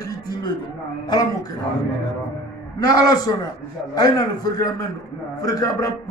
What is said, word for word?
ala mo kɛ na ala sɔnna a ye na ni firikira mɛn don firikira